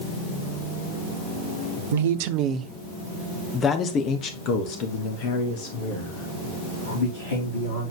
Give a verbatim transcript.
And he, to me, that is the ancient ghost of the Nefarious Mirror, who became beyond